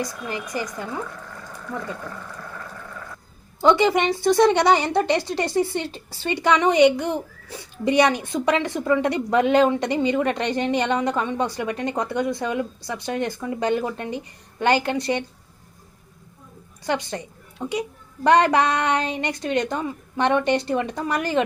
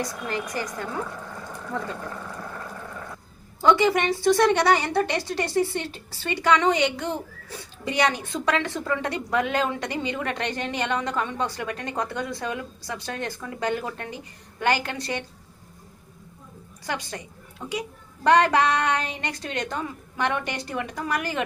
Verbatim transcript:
వేసుకున్న ఎగ్స్ వేస్తాము, మూత పెట్టాము. ఓకే ఫ్రెండ్స్, చూసారు కదా ఎంతో tasty tasty sweet sweet corn egg biryani. Super అంటే సూపర్ ఉంటుంది, భలే ఉంటుంది. మీరు కూడా ట్రై చేయండి. ఎలా ఉందో కామెంట్ బాక్స్లో పెట్టండి. కొత్తగా చూసేవాళ్ళు సబ్స్క్రైబ్ చేసుకోండి, బెల్ కొట్టండి, like and share, subscribe. Okay, bye bye. Next వీడియోతో మరో టేస్టీ వంటతో మళ్ళీ